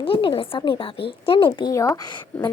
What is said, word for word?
ညနေလည်းစောင့်နေပါပြီညနေပြီးရော